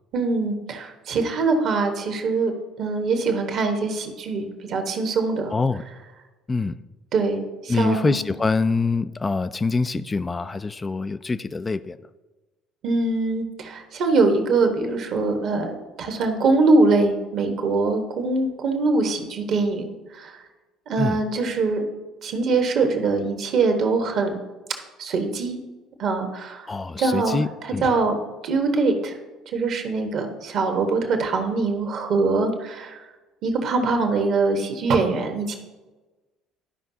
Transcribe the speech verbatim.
嗯，其他的话，其实，嗯，也喜欢看一些喜剧，比较轻松的。哦，嗯。对，你会喜像欢，呃，情景喜剧吗？还是说有具体的类别呢？嗯，像有一个比如说，呃，它算公路类，美国公公路喜剧电影。呃，嗯。就是情节设置的一切都很随机。呃，哦，随叫机，嗯。它叫《Due Date》，就是是那个小罗伯特·唐宁和一个胖胖的一个喜剧演员一起